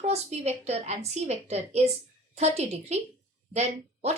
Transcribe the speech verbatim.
cross B vector and C vector is thirty degree, then what